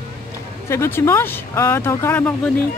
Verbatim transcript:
C'est quoi tu manges? Oh, t'as encore la morbonnée.